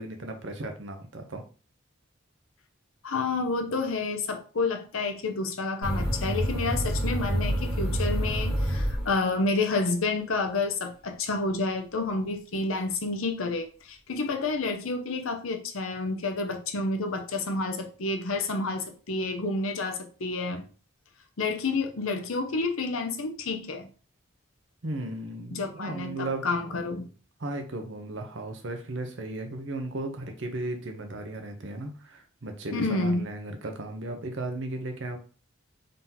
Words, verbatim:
लेकिन इतना प्रेशर ना होता तो। हाँ वो तो है, सबको लगता है कि दूसरा का काम अच्छा है, लेकिन मेरा सच में मन है कि फ्यूचर में अ, मेरे हस्बैंड का अगर सब अच्छा हो जाए तो हम भी फ्रीलांसिंग ही करें। क्योंकि पता है लड़कियों के लिए काफी अच्छा है, उनके अगर बच्चे होंगे तो बच्चा संभाल सकती है, घर संभाल सकती है, घूमने जा सकती है। लड़की भी, लड़कियों के लिए फ्रीलांसिंग ठीक है, जब हम्म, हाँ, मन है तब मतलब काम करो। हाँ, एक वो मतलब हाउस वाइफ के लिए सही है, क्योंकि उनको घर की भी जिम्मेदारियां रहती है ना, बच्चे भी हम्म। संभालने हैं, घर का काम भी। अब एक आदमी के लिए क्या